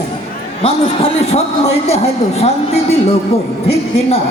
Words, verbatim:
মানুষ খালি স্বপ্নই দেখাইলো, শান্তি দিল কই, ঠিক কিনা?